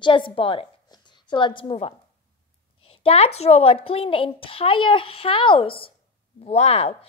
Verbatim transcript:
just bought it. So let's move on. Dad's robot cleaned the entire house. Wow,